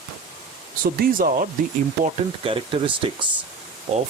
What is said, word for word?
So these are the important characteristics of